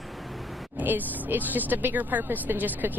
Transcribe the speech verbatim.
is it's just a bigger purpose than just cooking.